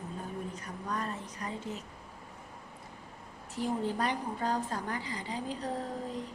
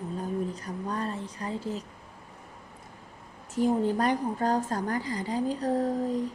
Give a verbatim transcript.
ของเราอยู่ในคำว่าอะไรคะเด็กๆที่อยู่ในบ้านของเราสามารถหาได้ไหมเอ่ย